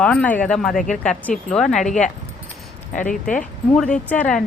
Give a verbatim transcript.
బాగున్నాయి కదా మా దగ్గర కర్చీఫ్లు అని అడిగా. అడిగితే మూడు తెచ్చారా